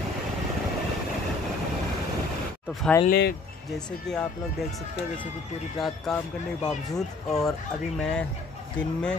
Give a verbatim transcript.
तो फाइनली जैसे कि आप लोग देख सकते हैं, जैसे कि पूरी रात काम करने के बावजूद और अभी मैं दिन में